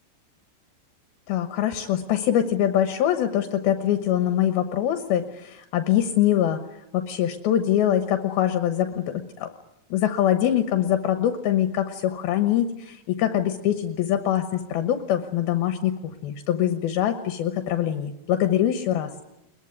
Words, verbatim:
Так, хорошо. Спасибо тебе большое за то, что ты ответила на мои вопросы, объяснила вообще, что делать, как ухаживать за, д- а, за холодильником, за продуктами, как все хранить и как обеспечить безопасность продуктов на домашней кухне, чтобы избежать пищевых отравлений. Благодарю еще раз.